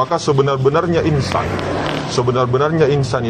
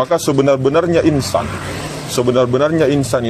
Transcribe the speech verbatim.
Maka sebenar-benarnya insan, sebenar-benarnya insan